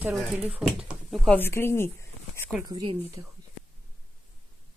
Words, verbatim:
Второй телефон. Ну-ка, взгляни. Сколько времени-то хоть?